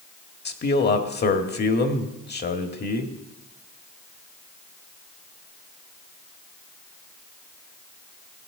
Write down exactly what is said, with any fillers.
"Spiel up, third Phelim," shouted he.